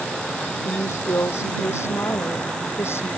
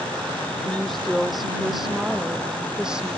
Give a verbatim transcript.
And still see her smile, her sweet